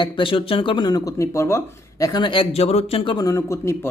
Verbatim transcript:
এক পেশে উচ্চারণ করব নুন কুতনি পর্ব। এখানে এক জবর উচ্চারণ করব নুন কুতনি পর্ব।